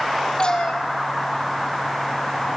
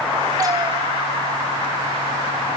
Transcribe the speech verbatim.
(no speech)